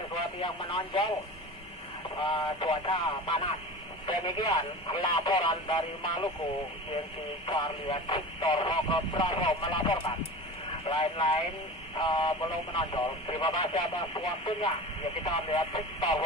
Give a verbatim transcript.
sesuatu yang menonjol, uh, cuaca panas. Demikian laporan dari Maluku, Yankee Charlie Victor Rocket Bravo melaporkan. Lain-lain uh, belum menonjol. Terima kasih atas waktunya. Ya, kita lihat Victor